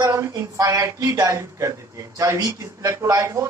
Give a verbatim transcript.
अगर हम infinitely dilute कर देते हैं, चाहे वीक इलेक्ट्रोलाइट हो